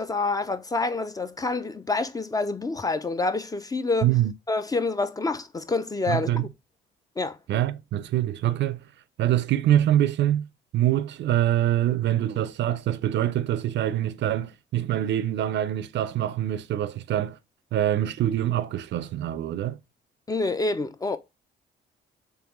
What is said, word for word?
das einfach zeigen, dass ich das kann, wie beispielsweise Buchhaltung. Da habe ich für viele Mhm. äh, Firmen sowas gemacht. Das könntest du ja ja nicht Okay. machen. Ja. Ja, natürlich. Okay. Ja, das gibt mir schon ein bisschen Mut, äh, wenn du das sagst. Das bedeutet, dass ich eigentlich dann nicht mein Leben lang eigentlich das machen müsste, was ich dann äh, im Studium abgeschlossen habe, oder? Nee, eben. Oh.